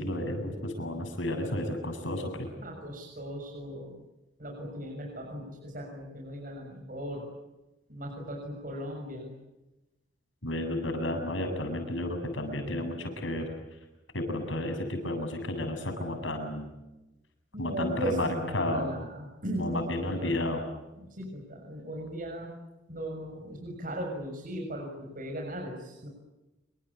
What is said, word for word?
Lo è, questo suono, studiare deve essere costoso, che Ah, costoso, la oportunidad de mercado muy especial, como que no diga la mejor, más que todo aquí en Colombia. eso es verdad, ¿no? Y actualmente yo creo que también tiene mucho que ver que de pronto ese tipo de música ya no está como tan, como No, tan pues remarcado, la, como más bien olvidado. sí, total, hoy en día no, no, es muy caro producir para lo que puede ganar, es,